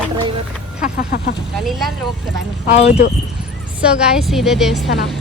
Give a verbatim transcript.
ಹೌದು. So guys, ಇದೆ ದೇವಸ್ಥಾನ.